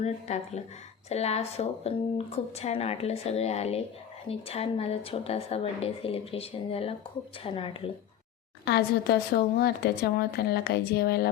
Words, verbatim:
टाकलं. चला असो, पण खूप छान वाटलं, सगळे आले आणि छान माझा छोटासा बड्डे सेलिब्रेशन झाला. खूप छान वाटलं. आज होता सोमवार, त्याच्यामुळे त्यांना काही जेवायला